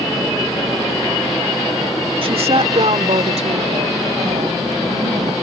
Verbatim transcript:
She sat down by the table.